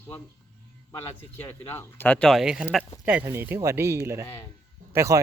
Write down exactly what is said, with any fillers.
ว่าบ้านเราสีเขียวพี่น้องถ้าจ่อยขนาดใจทำนี้ถือว่าดีเลยนะแต่คอย